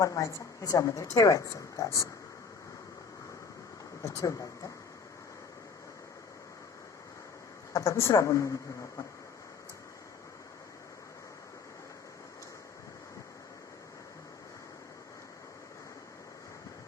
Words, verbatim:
बनवायचा, ह्याच्यामध्ये ठेवायचं इथं असं इथं ठेवलं इथं. आता दुसरा बनवून घेऊ आपण.